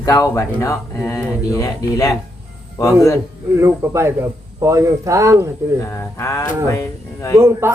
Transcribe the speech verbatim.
เก้าบัดนี้เนาะอ่าดีแล้วดีแล้วพอเพื่อนลูกก็ไปกับพอยังทางอ่าทางไปเบิ่งปะ